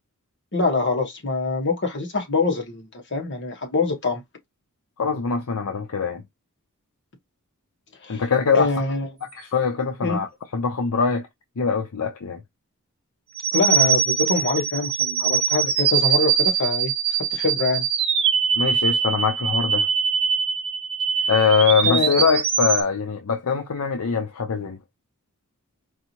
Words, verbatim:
لا لا خلاص، ما ممكن حاسسها هتبوظ ال- فاهم يعني، هتبوظ الطعم. خلاص بنقص منها ما دام كده يعني. انت كده كده احسن مني في آه. الاكل شويه وكده، مم. فانا بحب اخد برايك كتير قوي في الاكل يعني. لا انا بالذات ام علي فاهم، عشان عملتها قبل كده كذا مره وكده، فايه اخدت خبره يعني. ماشي قشطه، انا معاك في الحوار ده. آه بس ايه آه. رايك في، يعني بعد كده ممكن نعمل ايه يعني في حاجه زي دي؟